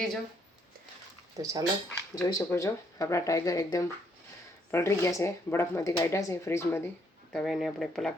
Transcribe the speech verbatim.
જો તો ચાલો જોઈ શકો છો આપણા ટાઈગર એકદમ પલળી ગયા છે, બરફમાંથી કાઢ્યા છે ફ્રીજમાંથી. તો હવે એને આપણે પેલા